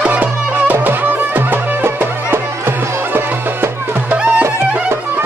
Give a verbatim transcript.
(no speech)